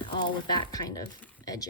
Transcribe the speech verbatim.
all with that kind of edging.